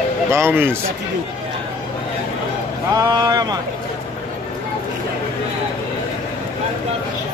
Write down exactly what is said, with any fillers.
By all means. Ah, man.